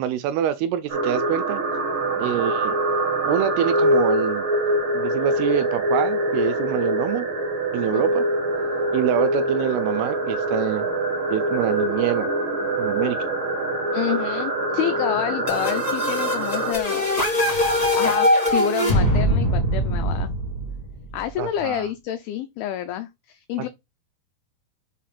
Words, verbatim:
analizándolo así, porque si te das cuenta, eh, una tiene como el, decirlo así, el papá, que es el mayordomo en Europa, y la otra tiene la mamá, que está, que es una niñera en América. Uh-huh. Sí, cabal, cabal, sí tiene como esa ajá, figura materna y paterna, ¿verdad? Ah, eso no lo había visto así, la verdad. Incluso